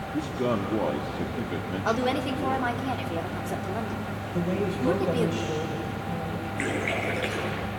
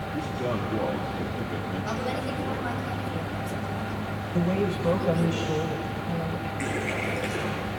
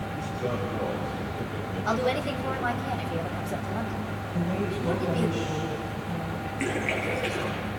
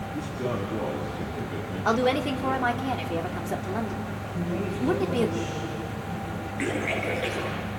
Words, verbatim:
I'll do anything for him I can if he ever comes up to London. Look at me.